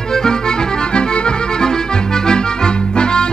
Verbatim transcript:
(no speech)